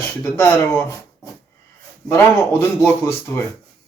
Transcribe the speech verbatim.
Піде дерево. Беремо один блок листви.